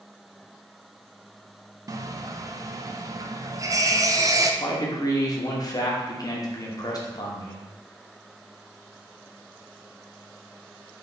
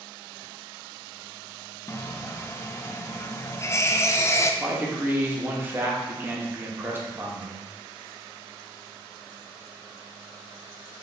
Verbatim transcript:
By degrees one fact began to be impressed upon me.